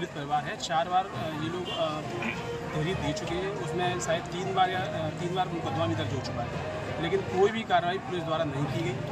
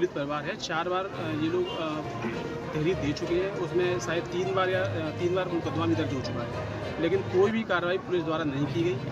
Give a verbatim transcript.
परिवार है, चार बार ये लोग तहरीर दे चुके हैं, उसमें शायद तीन बार या तीन बार मुकदमा भी दर्ज हो चुका है, लेकिन कोई भी कार्रवाई पुलिस द्वारा नहीं की गई।